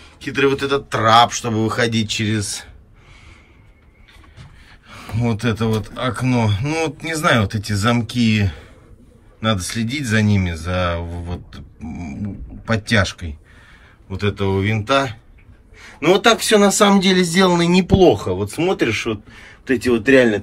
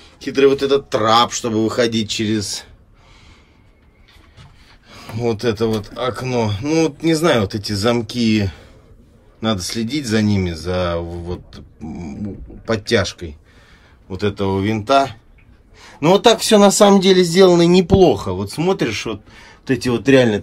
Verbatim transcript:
хитрый вот этот трап, чтобы выходить через вот это вот окно. Ну, вот не знаю, вот эти замки, надо следить за ними, за вот подтяжкой вот этого винта. Ну, вот так все на самом деле сделано неплохо. Вот смотришь, вот, вот эти вот реально